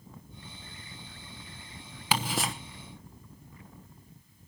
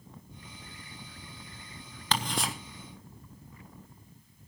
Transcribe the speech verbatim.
(no speech)